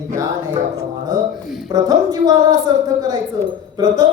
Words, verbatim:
ज्ञान आहे याप्रमाणे प्रथम जीवाला सर्थ करायचं, प्रथम